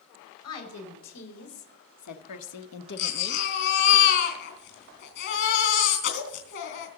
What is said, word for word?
I didn't tease, said Percy indignantly.